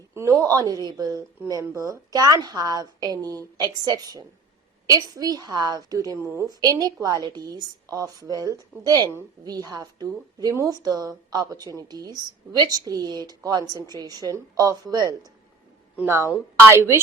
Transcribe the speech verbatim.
no honorable member can have any exception. If we have to remove inequalities of wealth, then we have to remove the opportunities which create concentration of wealth. Now, I wish